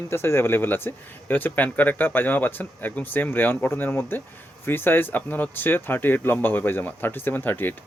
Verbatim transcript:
তিনটা size available আছে। এটা হচ্ছে প্যান্ট কাট একটা পায়জামা পাচ্ছেন একদম সেম রেয়ন কটনের মধ্যে। ফ্রি সাইজ আপনার হচ্ছে থার্টি এইট লম্বা হবে পায়জামা, থার্টি সেভেন থার্টি এইট